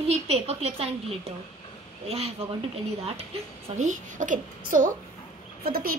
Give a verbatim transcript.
He paper clips and glitter. Yeah, I forgot to tell you that. Sorry. Okay, so for the paper